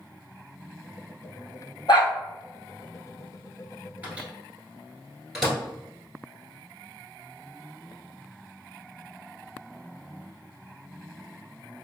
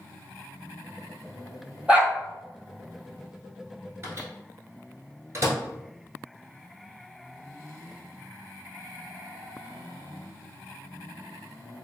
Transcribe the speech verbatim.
(no speech)